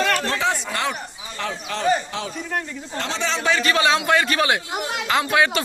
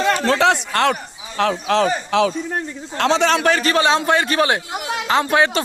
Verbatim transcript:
নোটাস out out out out আমাদের umpire কি বলে আম্পায়ার কি বলে আম্পায়ার তো